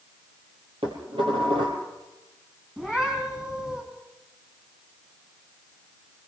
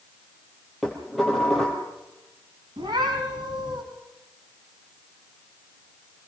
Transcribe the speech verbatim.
(no speech)